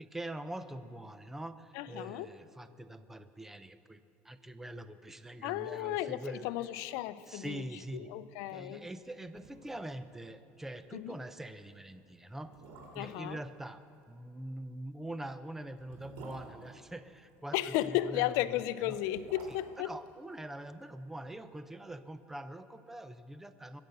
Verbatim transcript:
E che erano molto buone, no, Ah-ah. ehm, fatte da Barbieri, che poi anche quella pubblicità ingannevole, Ah, il f il figurati. famoso chef Sì, dici, sì, ehm, okay. e s eb effettivamente, ceh è tutta Mh-mh. una serie di merendine, no, e in Ah-ah. realtà, mhmm, una una ne è venuta buona, le altre quattro cinque non Le erano altre così, così, no. così. Sì, però una era davvero buona. Io ho continuato a comprarla, l'ho comprata così, in realtà no